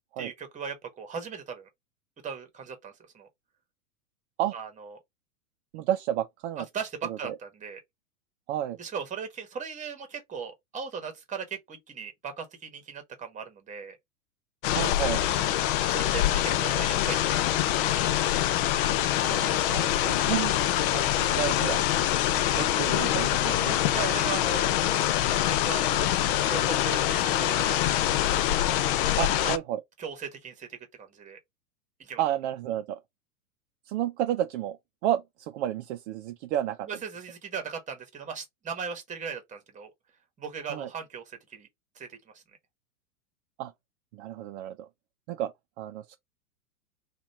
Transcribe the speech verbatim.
ていうはい。曲はやっぱこう初めて多分歌う感じだったんですよ。その、あ、あの、もう出したばっかあ、の出してばっかだっ頃で。たんで、はい。で、しかもそれけそれも結構、青と夏から結構一気に爆発的に人気になった感もあるので、はい。それで結構印象深いっていうのもあったんですよね。ちなみに、あの、世代では、どどういう世代ですか？いや、俺があの、本当あの、高校の同級生なんで、あ、はいはい。強制的に連れてくって感じで行きましああ、たね。なるほどなるほど。その方たちもは、そこまでミセス好きではなかっま、せずたってことですか？好きではなかったんですけど、ま、し名前は知ってるぐらいだったんですけど、僕がもうはい。反強制的に連れて行きましたね。あ、なるほどなるほど。なんか、あの、